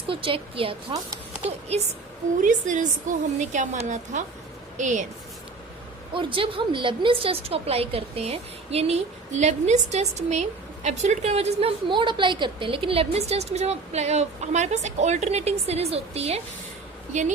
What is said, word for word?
को चेक किया था तो इस पूरी सीरीज को हमने क्या माना था, ए एन। और जब हम लेबनिज टेस्ट को अप्लाई करते हैं, यानी लेबनिज टेस्ट में एब्सोल्यूट कन्वर्जेंस में हम मोड अप्लाई करते हैं, लेकिन लेबनिज टेस्ट में जब हमारे पास एक ऑल्टरनेटिंग सीरीज होती है, यानी